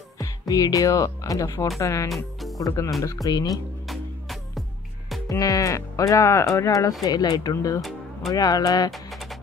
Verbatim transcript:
Video അല്ല photo ഞാൻ കൊടുക്കുന്നുണ്ട് സ്ക്രീനിൽ. പിന്നെ ഒരാ ഒരാളെ സെയിലായിട്ടുണ്ട്, ഒരാളെ